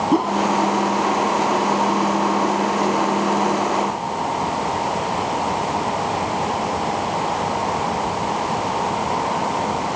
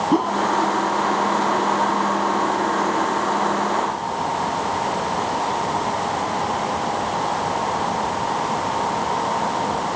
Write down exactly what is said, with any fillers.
(no speech)